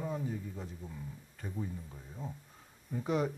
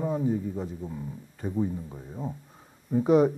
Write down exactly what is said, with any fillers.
이런 얘기가 지금 되고 있는 거예요. 그러니까